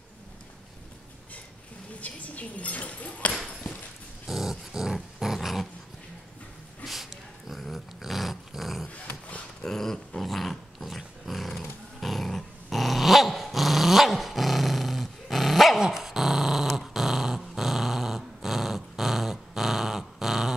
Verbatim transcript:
Nичего себе не